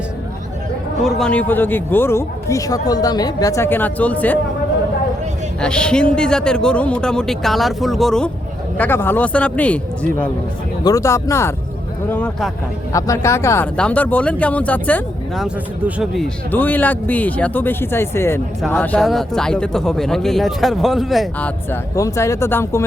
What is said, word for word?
কুরবানি উপযোগী গরু কি সকল দামে বেচা কেনা চলছে। সিন্ধি জাতের গরু, মোটামুটি কালারফুল গরু। কাকা ভালো আছেন আপনি? জি ভালো আছি। গরু তো আপনার? গরু আমার কাকা। আপনার কাকার? দাম দর বলেন কেমন চাচ্ছেন? দাম চাচ্ছি দুশো বিশ। দুই লাখ বিশ। এত বেশি চাইছেন? মাশাআল্লাহ, চাইতে তো হবে নাকি? বলবে। আচ্ছা, কম চাইলে তো দাম কমে